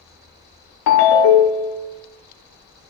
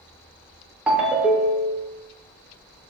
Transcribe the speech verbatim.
(no speech)